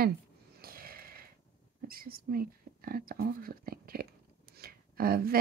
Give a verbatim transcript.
Let's just make that's all of the thing. Okay. Uh,